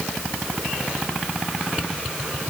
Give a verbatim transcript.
(no speech)